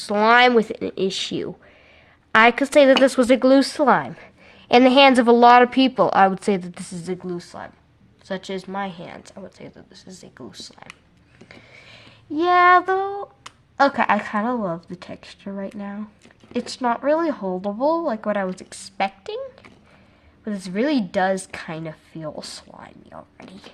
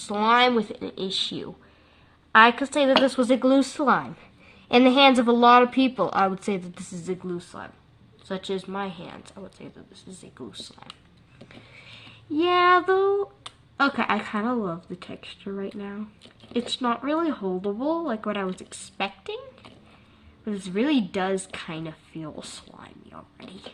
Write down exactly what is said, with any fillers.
slime with an issue. I could say that this was a glue slime. In the hands of a lot of people, I would say that this is a glue slime. Such as my hands, I would say that this is a glue slime. Yeah, though. Okay, I kind of love the texture right now. It's not really holdable like what I was expecting. But this really does kind of feel slimy already.